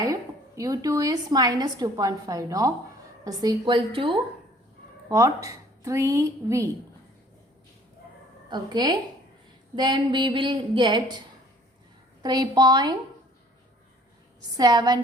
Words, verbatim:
u two is minus two point five, no? Is equal to what? three v. Okay. Then we will get three point seven